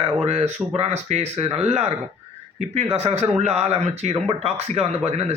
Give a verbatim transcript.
ஒரு சூப்பரான ஸ்பேஸு நல்லாயிருக்கும். இப்பயும் கசகசன்னு உள்ளே ஆள் அமைச்சு ரொம்ப டாக்ஸிக்காக வந்து பார்த்திங்கன்னா இந்த